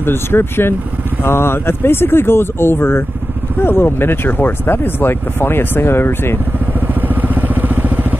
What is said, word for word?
the description. Uh, that basically goes over a little miniature horse. That is like the funniest thing I've ever seen.